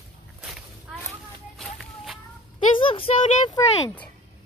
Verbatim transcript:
This looks so different.